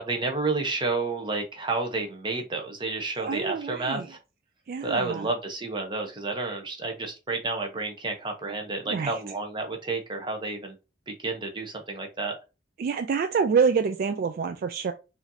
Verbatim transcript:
They never really show, like, how they made those, they just show the Oh, right. aftermath, but I would Yeah. love to see one of those 'cause I don't underst I just right now my brain can't comprehend it, like, how Right. long that would take or how they even begin to do something like that. Yeah, that's a really good example of one for sure.